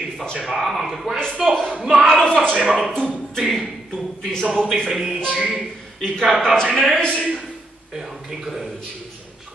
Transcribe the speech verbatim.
Facevamo anche questo, ma lo facevano tutti, tutti, soprattutto i fenici, i cartaginesi e anche i greci.